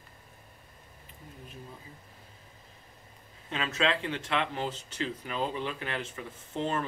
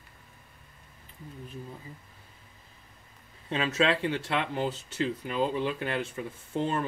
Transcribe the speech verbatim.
Zoom out here. And I'm tracking the topmost tooth. Now what we're looking at is for the form